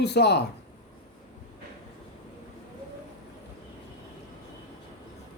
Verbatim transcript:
अनुसार